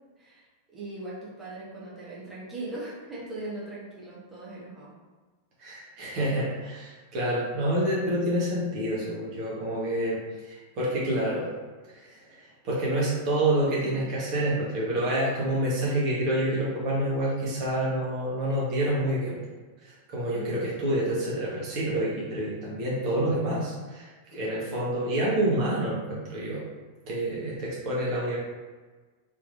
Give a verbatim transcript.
Y igual tus padres cuando te ven tranquilo, estudiando tranquilo, todos enojados. Claro, no, de pero tiene sentido, según yo, como que porque claro, porque no es todo lo que tienes que hacer, encuentro yo, pero es como un mensaje que creo yo que los papás no igual quizá no no nos dieron muy bien, po. Como yo quiero que estudies, etcétera, pero sí, pero y pero y también todo lo demás, que en el fondo y algo humano encuentro yo, que te expone la uni